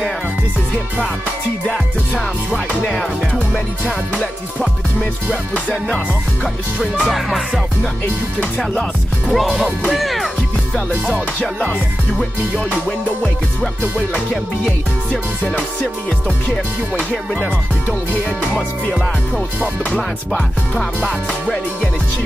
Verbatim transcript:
This is hip-hop, T-Dot, the time's right now. Too many times we let these puppets misrepresent us. Cut the strings off myself, nothing you can tell us. We're all hungry, keep these fellas all jealous. You with me or you in the way, gets swept away like N B A series, and I'm serious, don't care if you ain't hearing us. You don't hear, you must feel our approach from the blind spot. Pop box is ready and it's cheap.